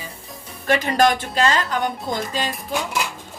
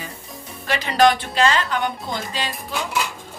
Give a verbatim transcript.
ठंडा हो चुका है। अब हम खोलते हैं इसको।